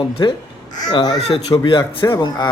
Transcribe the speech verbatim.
মধ্যে সে ছবি আঁকছে এবং